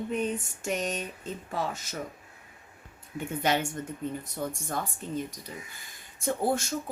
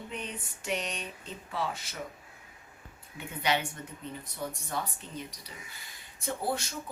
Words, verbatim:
always stay impartial, because that is what the Queen of Swords is asking you to do. So Osho